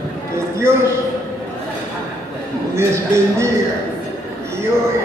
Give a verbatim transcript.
Que Dios les bendiga y hoy